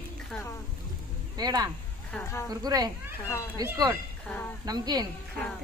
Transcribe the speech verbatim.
पेड़ा, Kurkure, biscuit, नमकीन।